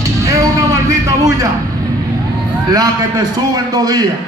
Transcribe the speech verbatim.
Es una maldita bulla la que te sube en dos días.